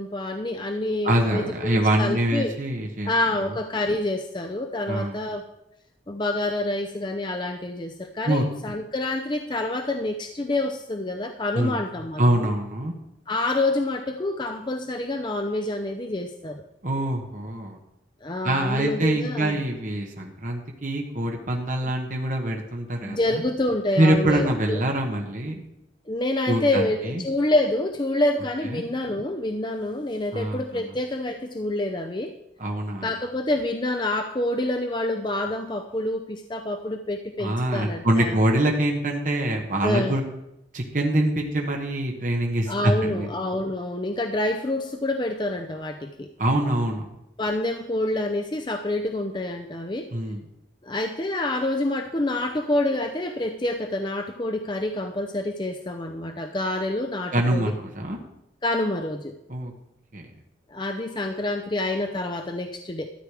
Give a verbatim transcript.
ప అన్ని అన్ని అదే. అదే. వెజిటబుల్స్ ఇవన్నీ కలిపి వేసి ఆ! చేస్తారు. ఒక కర్రీ జేస్తారు. తర్వాత ఆ! బగారా రైస్ గాని అలాంటివి జేస్తారు. కానీ ఓకే. సంక్రాంతి తర్వాత నెక్స్ట్ డే వస్తది గదా! కనుమ హ్మ్. అంటాం మనము. అవునవును. ఆ రోజు మటుకు కంపల్సరీగా నాన్ వెజ్ అనేది జేస్తారు. ఓహో! ఆ! ఆ! అందులో అయితే గూడా ఇంకా ఇవి సంక్రాంతికి కోడి పందాల్లాంటివి గూడా పెడుతుంటారు గదా! జరుగుతూ ఉంటాయి. అవును. మీరెప్పుడన్నా అలా వెళ్లారా మళ్ళీ నేనైతే చూడ్డానికి? చూడలేదు. చూడలేదు కానీ ఓకే. విన్నాను. విన్నాను. నేనైతే ఎప్పుడు ఆహా! ప్రత్యేకంగా అయితే చూడలేదవి. అవునా? కాకపోతే విన్నాను. ఆ కోడిలని వాళ్ళు బాదం పప్పులు, పిస్తా పప్పులు పెట్టి ఆ! పెంచుతారట. కొన్ని కోడిలకేంటంటే వాళ్ళకు ఆ! చికెన్ తినిపిచ్చి మరీ ట్రైనింగ్ అవును. ఇస్తారండి. అవును. అవును. ఇంకా డ్రై ఫ్రూట్స్ కూడా పెడతారంట వాటికి. అవునవును. పందెం కోళ్ళనేసి సెపరేట్‌గా ఉంటాయంట అవి. హ్మ్. అయితే ఆ రోజు మటుకు నాటుకోడి అయితే ప్రత్యేకత. నాటుకోడి కర్రీ కంపల్సరీ చేస్తామనమాట. గారెలు, కనుమ నాటుకోడి రోజా? కనుమ రోజు. ఓకే. అది సంక్రాంతి అయిన తర్వాత నెక్స్ట్ డే.